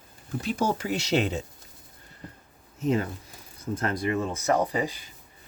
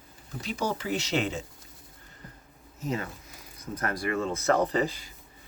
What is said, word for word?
And people appreciate it. You know, sometimes they're a little selfish.